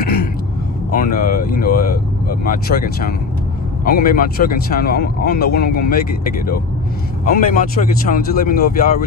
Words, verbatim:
on uh, you know uh, uh, my trucking channel. I'm gonna make my trucking channel. I'm, I don't know when I'm gonna make it, make it though. I'm gonna make my trucking channel. Just let me know if y'all really